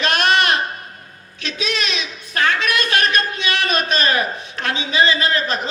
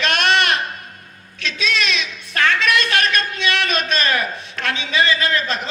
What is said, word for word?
किती सागरासारखं ज्ञान होतं आणि नवे नवे भगवान